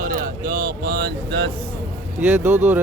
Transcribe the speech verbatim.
दो पाँच दस ये दो दो